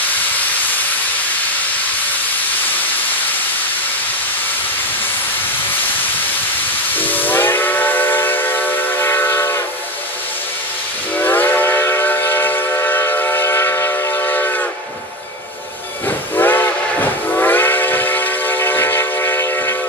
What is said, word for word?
(no speech)